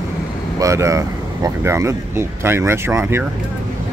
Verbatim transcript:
But uh, walking down this little Italian restaurant here.